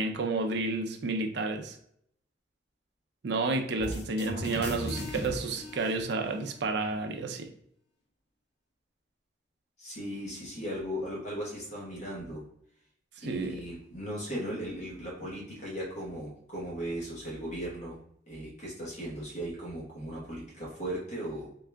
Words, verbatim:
como drills militares, ¿no? Y que les enseñaban, enseñaban a, sus, a sus sicarios a disparar y así. Sí, sí, sí, algo, algo, algo así estaba mirando. Sí, Y no sé, ¿no? El- el- la política ya como, cómo ve eso, o sea, el gobierno, eh, ¿qué está haciendo? Si hay como, como una política fuerte o,